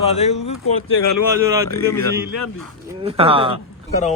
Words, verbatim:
ਆ ਦੇ ਕੁਲਚੇ ਖਾ ਲੂ, ਆਜੋ ਰਾਜੂ ਦੇ ਮਸ਼ੀਨ ਲਿਆਂਦੀ ਹਾਂ।